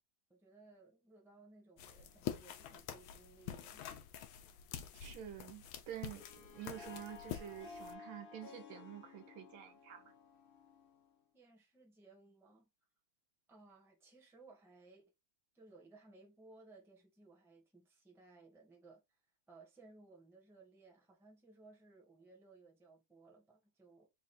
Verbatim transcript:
我觉得乐高那种也比较可以经历。是，对，你有什么就是喜欢看的电视节目可以推荐一下吗？电视节目吗？啊，其实我还就有一个还没播的电视剧，我还挺期待的。那个呃，陷入我们的热恋，好像据说是五月六月就要播了吧？就